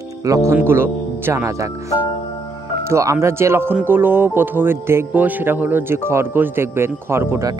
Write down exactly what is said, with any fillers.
লক্ষণগুলো জানা যাক। তো আমরা যে লক্ষণগুলো প্রথমে দেখব সেটা হলো যে খরগোশ দেখবেন খড়কুটা